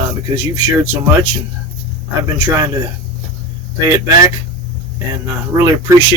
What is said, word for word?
uh, because you've shared so much, and I've been trying to pay it back, and uh, really appreciate